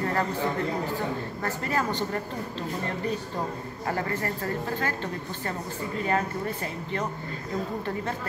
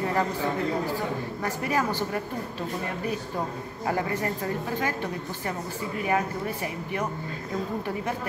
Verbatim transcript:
questo percorso, ma speriamo soprattutto, come ho detto, alla presenza del prefetto, che possiamo costituire anche un esempio e un punto di partenza